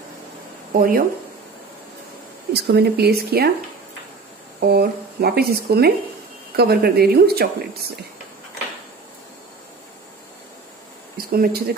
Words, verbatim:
Oreo, इसको मैंने place किया और वापस इसको मैं कवर कर दे रही हूँ इस चॉकलेट से। इसको मैं अच्छे से